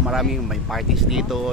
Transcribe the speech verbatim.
Maraming may parties dito.